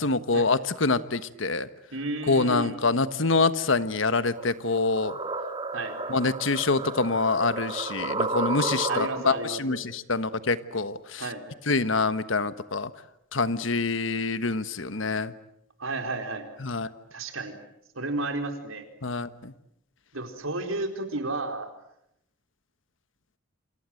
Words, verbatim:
つもこう暑くなってきて、こうなんか夏の暑さにやられてこう、はいまあ、熱中症とかもあるし、なんかこの無視したのがムシムシしたのが結構きついなみたいなのとか感じるんすよね。はいはいはい。は確かに。それもありますね。い。はい。でもそういう時は、